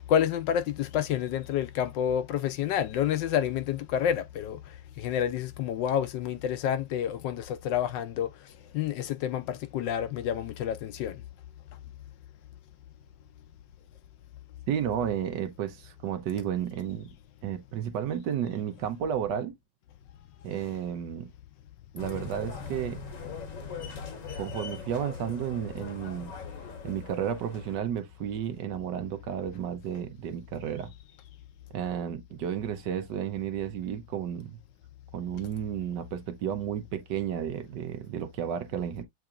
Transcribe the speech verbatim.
¿Cuáles son para ti tus pasiones dentro del campo profesional? No necesariamente en tu carrera, pero en general dices como, wow, esto es muy interesante, o cuando estás trabajando, mmm, este tema en particular me llama mucho la atención. Sí, no, eh, eh, pues como te digo, en, en, eh, principalmente en, en mi campo laboral, em, la verdad es que conforme fui avanzando en, en, en mi carrera profesional, me fui enamorando cada vez más de, de mi carrera. Em, yo ingresé a estudiar ingeniería civil con, con una perspectiva muy pequeña de, de, de lo que abarca la ingeniería